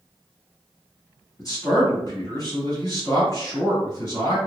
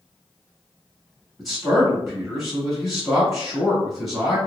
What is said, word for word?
It startled Peter so that he stopped short with his eyes.